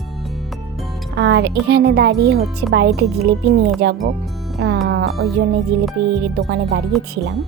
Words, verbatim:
আর এখানে দাঁড়িয়ে হচ্ছে বাড়িতে জিলিপি নিয়ে যাব, ওই জন্যে জিলিপির দোকানে দাঁড়িয়েছিলাম।